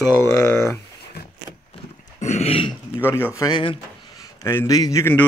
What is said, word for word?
So uh, you go to your fan, and these you can do